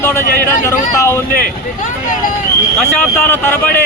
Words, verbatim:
చేయడం జరుగుతూ ఉంది. దశాబ్దాల తరబడి